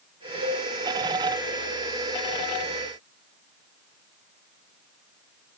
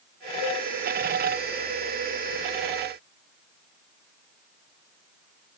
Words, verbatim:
(no speech)